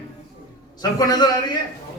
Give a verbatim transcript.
सबको नजर आ रही है?